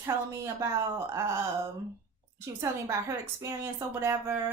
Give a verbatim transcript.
telling me about um she was telling me about her experience or whatever.